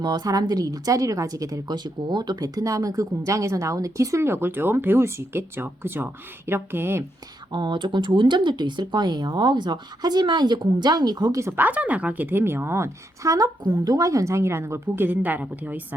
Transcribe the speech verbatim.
뭐 사람들이 일자리를 가지게 될 것이고 또 베트남은 그 공장에서 나오는 기술력을 좀 배울 수 있겠죠. 그죠? 이렇게 어 조금 좋은 점들도 있을 거예요. 그래서 하지만 이제 공장이 거기서 빠져나가게 되면 산업 공동화 현상이라는 걸 보게 된다라고 되어 있어요.